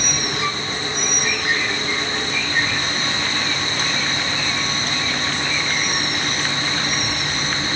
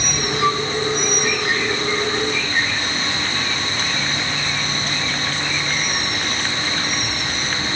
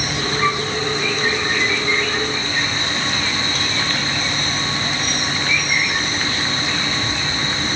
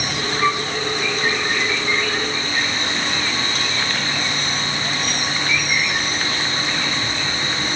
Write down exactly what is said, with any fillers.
(no speech)